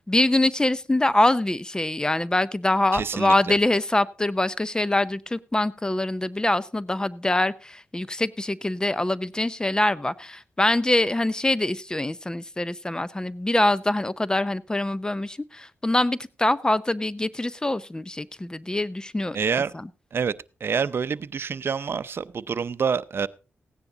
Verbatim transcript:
Bir gün içerisinde az bir şey yani, belki daha Kesinlikle. vadeli hesaptır, başka şeylerdir. Türk bankalarında bile aslında daha değer yüksek bir şekilde alabileceğin şeyler var. Bence hani şey de istiyor insan ister istemez. Hani biraz da hani o kadar hani paramı bölmüşüm. Bundan bir tık daha fazla bir getirisi olsun bir şekilde diye düşünüyor Eğer insan. evet, eğer böyle bir düşüncen varsa bu durumda